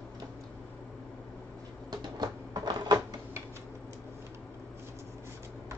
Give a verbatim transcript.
(no speech)